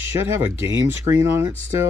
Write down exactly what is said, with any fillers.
should have a game screen on it still.